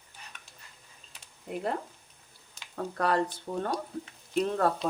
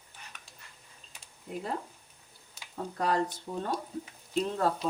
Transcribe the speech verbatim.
ಈಗ ಒಂದು ಕಾಲು ಸ್ಪೂನು ಹಿಂಗೆ ಹಾಕ್ಕೊಂಡು